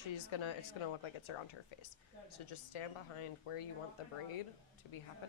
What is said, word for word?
She's gonna, it's gonna look like it's around her face. So just stand behind where you want the braid to be happening.